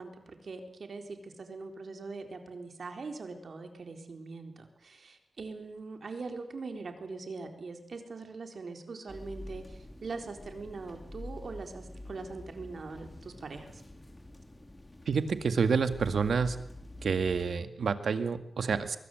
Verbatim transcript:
porque quiere decir que estás en un proceso de, de aprendizaje y sobre todo de crecimiento. Eh, hay algo que me genera curiosidad y es, ¿estas relaciones usualmente las has terminado tú o las, has- o las han terminado tus parejas? Fíjate que soy de las personas que batallo, o sea,